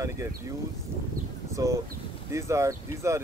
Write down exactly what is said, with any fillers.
trying to get views. So these are these are